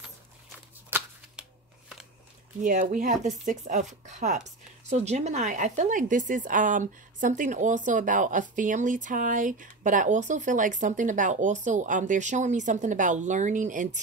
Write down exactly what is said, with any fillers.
Yeah, we have the Six of Cups. So Gemini, I feel like this is um something also about a family tie, but I also feel like something about also um they're showing me something about learning and